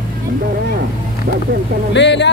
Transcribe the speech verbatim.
ले